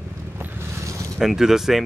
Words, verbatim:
and do the same